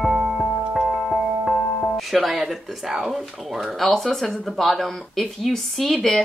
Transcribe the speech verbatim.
Should I edit this out? Or it also says at the bottom, if you see this